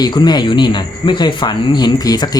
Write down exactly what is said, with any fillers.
คุณแม่อยู่นี่นะไม่เคยฝันเห็นผีสักที